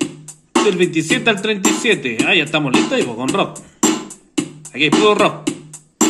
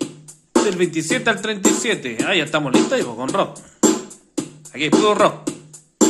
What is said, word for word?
Del veintisiete al treinta y siete. Ah, ya estamos listos ahí, pues, con rock. Aquí es puro rock.